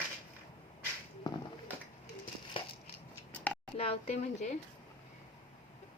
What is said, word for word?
लावते म्हणजे